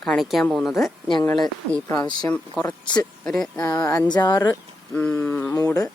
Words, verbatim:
കാണിക്കാൻ പോകുന്നത്. ഞങ്ങൾ ഈ പ്രാവശ്യം കുറച്ച് ഒരു അഞ്ചാറ് മൂട്